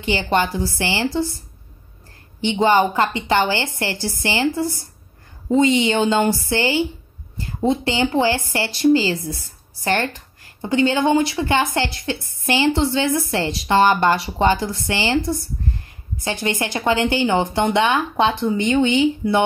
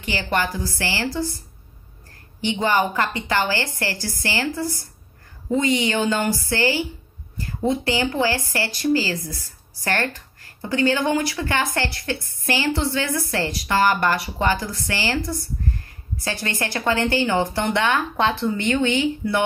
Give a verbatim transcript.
aqui é quatrocentos, igual o capital é setecentos, o I eu não sei, o tempo é sete meses, certo? Então, primeiro eu vou multiplicar setecentos vezes sete. Então, abaixo quatrocentos, sete vezes sete é quarenta e nove. Então, dá quatro mil e nove.